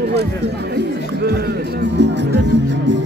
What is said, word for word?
그